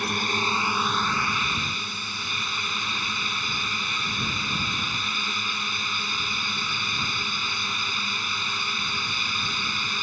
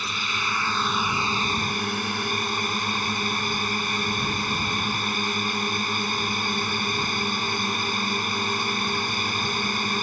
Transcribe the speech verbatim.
(no speech)